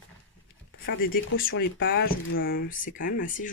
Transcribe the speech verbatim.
Pour faire des décos sur les pages, euh, c'est quand même assez joli.